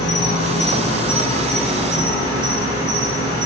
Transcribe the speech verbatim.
(no speech)